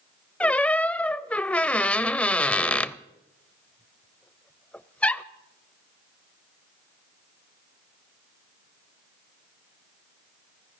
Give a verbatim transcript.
(no speech)